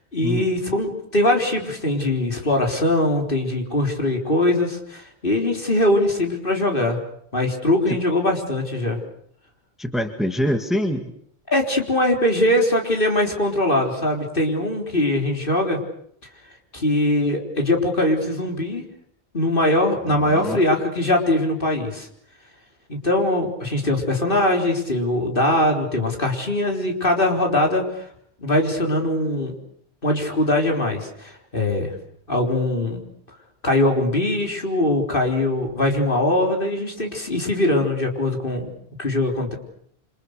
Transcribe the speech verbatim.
E são, tem vários tipos, tem de exploração, tem de construir coisas, e a gente se reúne sempre para jogar. Mas truco a gente Tipo, jogou bastante já. tipo R P G, assim? É tipo um R P G, só que ele é mais controlado, sabe? Tem um que a gente joga que é de apocalipse zumbi no maior, na maior Ó, friaca que já teve no país. Então, a gente tem os personagens, tem o dado, tem umas cartinhas e cada rodada vai adicionando um- uma dificuldade a mais. É, algum caiu algum bicho ou caiu, vai vir uma horda e a gente tem que ir se virando de acordo com o que o jogo acontece.